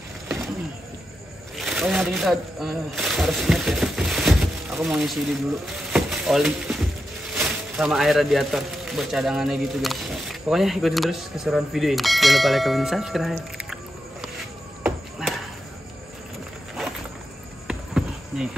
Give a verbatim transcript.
Oke, nanti kita uh, harus ingat ya. Aku mau ngisi dulu oli sama air radiator buat cadangannya gitu guys. Pokoknya ikutin terus keseruan video ini. Jangan lupa like, comment, subscribe. Nah, nih